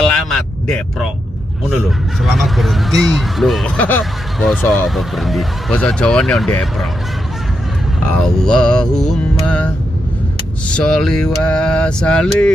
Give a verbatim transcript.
Selamat Depro. Ngono lho. Selamat berhenti. Lho. Basa apa berhenti? Basa Jawane on Depro. Allahumma sholli wa sallim.